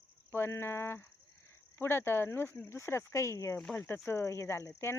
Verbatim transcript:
पण पुढं तर नुस दुसरंच काही भलतंच हे झालं त्यानं